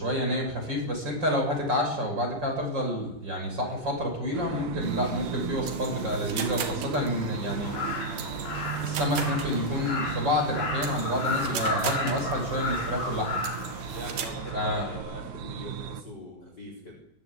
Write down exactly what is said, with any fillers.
شويه نايم خفيف، بس انت لو هتتعشى وبعد كده هتفضل يعني صاحي فتره طويله ممكن لا ممكن في وصفات بتبقى لذيذه، وخاصه ان يعني السمك ممكن يكون في بعض الاحيان عند بعض الناس يبقى هضمه اسهل شويه من الفراخ واللحمه. يعني